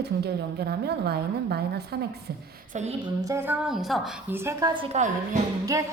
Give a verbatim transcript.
두 개를 연결하면 y는 마이너스 삼 엑스. 자, 이 문제 상황에서 이 세 가지가 의미하는 게